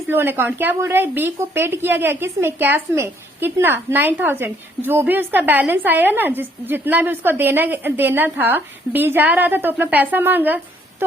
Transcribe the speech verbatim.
Loan account क्या बोल रहा है, बी को पेड किया गया किस में, कैश में, कितना, नाइन थाउजेंड। जो भी उसका बैलेंस आएगा ना, जिस जितना भी उसको देना देना था, बी जा रहा था तो अपना पैसा मांगा,